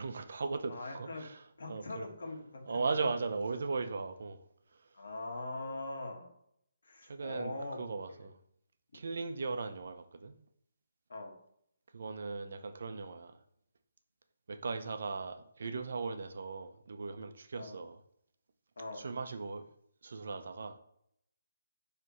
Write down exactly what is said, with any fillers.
그런 것도 하거든 아, 어, 약간 어, 그래. 박찬욱 감독 어, 같은 맞아, 맞아. 나 그런. 올드보이 좋아하고. 아, 최근엔 어, 그거 봤어. 킬링 디어라는 영화를 봤거든. 어, 그거는 약간 그런 영화야. 외과 의사가 의료사고를 내서 누굴 한 명 어, 죽였어. 술 어, 마시고 수술하다가.